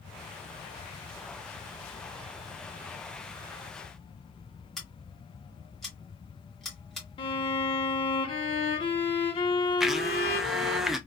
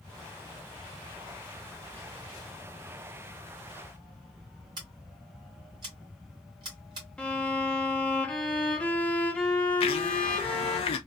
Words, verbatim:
(no speech)